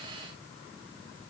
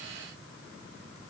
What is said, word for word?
(no speech)